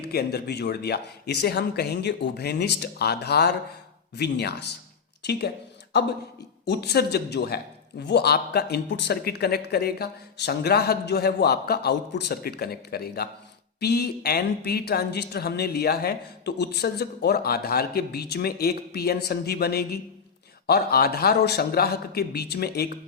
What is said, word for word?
के अंदर भी जोड़ दिया। इसे हम कहेंगे उभयनिष्ठ आधार विन्यास। ठीक है, अब उत्सर्जक जो है वो आपका इनपुट सर्किट कनेक्ट करेगा, संग्राहक जो है वो आपका आउटपुट सर्किट कनेक्ट करेगा। पी एन पी ट्रांजिस्टर हमने लिया है तो उत्सर्जक और आधार के बीच में एक पी एन संधि बनेगी और आधार और संग्राहक के बीच में एक